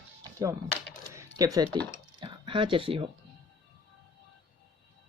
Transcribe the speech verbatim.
จมเก็บสถิติห้าเจ็ดสี่หก